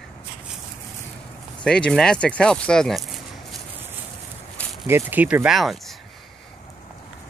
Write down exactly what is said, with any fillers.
See, gymnastics helps, doesn't it? You get to keep your balance.